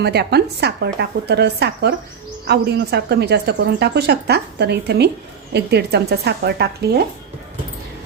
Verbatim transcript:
मध्ये आपण साखर टाकू। तर साखर आवडीनुसार कमी जास्त करून टाकू शकता। तर इथे मी एक दीड चमचा साखर टाकली आहे।